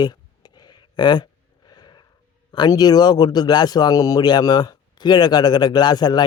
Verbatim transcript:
அஞ்சு ரூபா கொடுத்து கிளாஸ் வாங்க முடியாமல் கீழே கிடக்கிற கிளாஸ் எல்லாம்